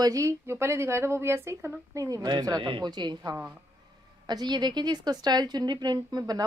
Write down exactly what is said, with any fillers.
जी जो पहले दिखाया था वो भी ऐसे ही था ना? नहीं नहीं वो दूसरा था, वो चेंज। हाँ अच्छा ये देखिए जी, इसका स्टाइल चुन्नी प्रिंट में बना